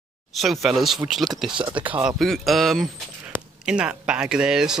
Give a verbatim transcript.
So fellas, would you look at this at the car boot? Um, in that bag there's